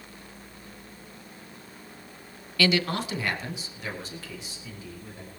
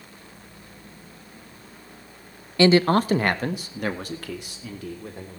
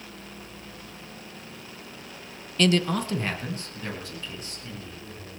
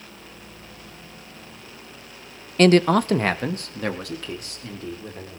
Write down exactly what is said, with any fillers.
And it often happens, there was a case indeed within the